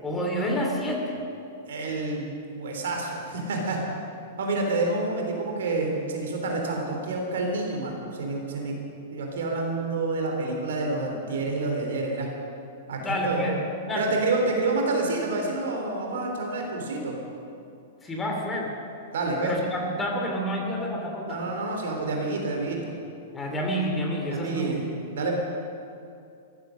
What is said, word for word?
Como Dios en las siete. El huesazo. No, mira, te dejo un momentico porque se me hizo tarde, chamo. Aquí a buscar el niño, mano. Se me, se me, yo aquí hablando de la película de los de antier y los de ayer, ya. Aquí, dale, pues. Pero te creo, te creo más tardecito, para decir, no, vamos a echarle de pulsito. Si va a fuego. Dale, pero. Pero si va a contar porque no, no hay plata para estar contando. No, no, no, no, si vamos de amiguito, de amiguito. Ah, de amiguito, de amiguito, eso sí. Dale.